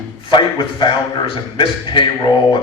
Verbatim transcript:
fight with founders and miss payroll